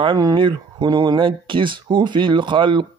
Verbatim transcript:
نعمره ننكسه في الخلق